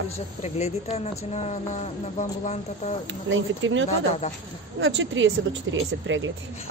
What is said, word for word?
Прегледите значи, на, на, на амбулантата? На, на инфективниот одел? Да, да, да. Значи триесет до четириесет прегледи.